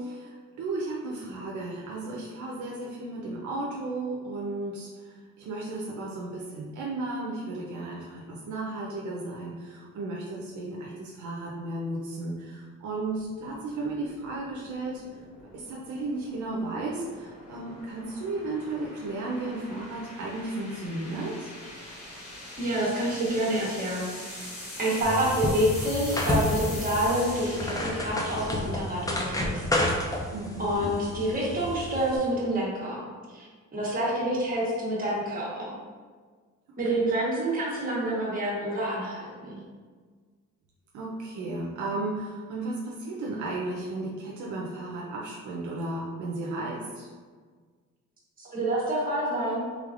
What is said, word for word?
Du, ich habe eine Frage. Also, ich fahre sehr, sehr viel mit dem Auto und ich möchte das aber so ein bisschen ändern. Ich würde gerne einfach etwas nachhaltiger sein und möchte deswegen eigentlich das Fahrrad mehr nutzen. Und da hat sich bei mir die Frage gestellt, weil ich's tatsächlich nicht genau weiß, ähm, kannst du mir eventuell erklären, wie ein Fahrrad eigentlich funktioniert? Ja, das kann ich dir gerne erklären. Ein Fahrrad bewegt sich äh, mit den Pedalen durch die Kraft aus dem Hinterrad. Mhm. Und die Richtung steuerst du mit dem Lenker. Und das Gleichgewicht hältst du mit deinem Körper. Mit den Okay. Bremsen kannst du langsamer werden oder anhalten. Okay, ähm, und was passiert denn eigentlich, wenn die Kette beim Fahrrad abspringt oder wenn sie reißt? Sollte das der Fall sein,